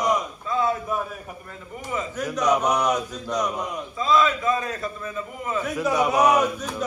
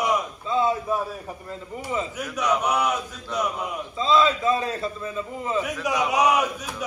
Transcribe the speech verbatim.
ताजदारे खत्मे नबूवत जिंदाबाद जिंदाबाद, ताजदारे खत्मे नबूवत जिंदाबाद जिंदाबाद।